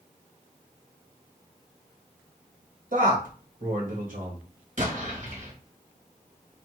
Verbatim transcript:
"That!" roared Little John.